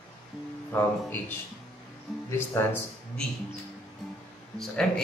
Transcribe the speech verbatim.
from H. Distance D. So M A